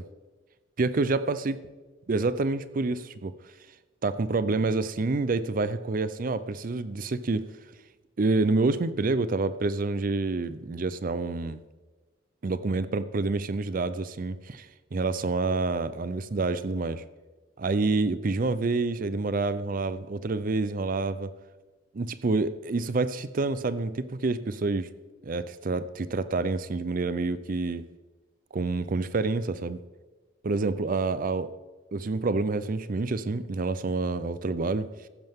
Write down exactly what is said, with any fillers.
Pior que eu já passei exatamente por isso, tipo, tá com problemas assim, daí tu vai recorrer assim, ó, preciso disso aqui. E no meu último emprego, eu tava precisando de, de assinar um, um documento para poder mexer nos dados, assim, em relação à, à universidade e tudo mais. Aí eu pedi uma vez, aí demorava, enrolava, outra vez enrolava. E, tipo, isso vai te excitando, sabe? Não tem por que as pessoas é, te, tra- te tratarem assim de maneira meio que com, com diferença, sabe? Por exemplo, a, a- eu tive um problema recentemente, assim, em relação a- ao trabalho.